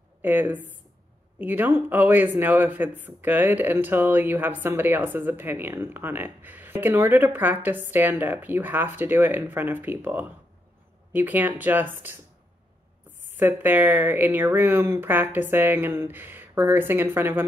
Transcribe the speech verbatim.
is you don't always know if it's good until you have somebody else's opinion on it. Like, in order to practice stand-up, you have to do it in front of people. You can't just sit there in your room practicing and rehearsing in front of a